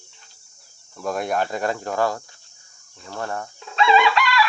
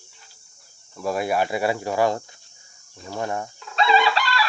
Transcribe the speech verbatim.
बघा, या आटरेकरांची ढोरं आहोत. हे म्हणा